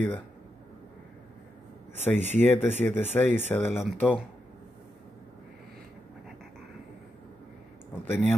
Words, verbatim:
seis siete siete seis se adelantó. Lo tenían